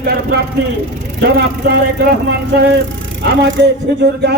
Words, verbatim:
প্রার্থী জনাব তারেক রহমান সাহেব আমাকে খেজুর